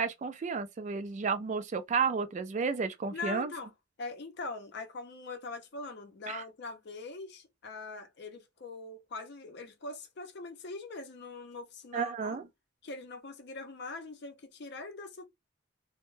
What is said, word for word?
É de confiança. Ele já arrumou o seu carro outras vezes? É de Não, confiança? então. É, então, aí como eu tava te falando, da outra vez, ah, ele ficou quase. Ele ficou praticamente seis meses no, numa oficina lá, Aham. que eles não conseguiram arrumar, a gente teve que tirar ele da